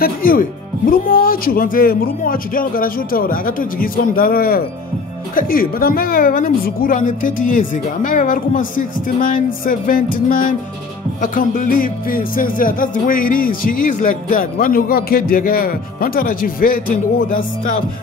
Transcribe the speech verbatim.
Kati iwe murume wacho kanze murume wacho ndiye anogara achitaura akatodyiswa mundaraunda. Kati iwe but amai vave vane muzukuru ane thirty years ega. Amai vave vari kuma sixty-nine, seventy-nine. I can't believe it says that. That's the way it is. She is like that. One you got kid, you got chivete and all that stuff.